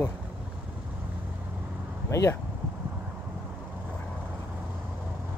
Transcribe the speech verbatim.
Nãy giờ